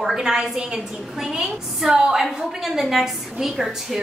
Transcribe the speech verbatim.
organizing and deep cleaning. So I'm hoping in the next week or two